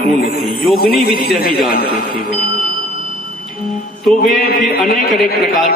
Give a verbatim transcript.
वो नहीं, योगिनी विद्या ही जानते थे वो। तो वे फिर अनेक अनेक प्रकार